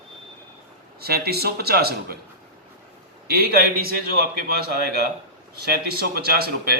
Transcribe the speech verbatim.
सैंतीस सौ पचास रुपये। एक आईडी से जो आपके पास आएगा सैंतीस सौ पचास रुपये,